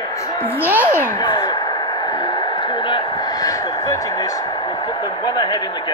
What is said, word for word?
Yeah. Corner, converting this will put them well ahead in the game.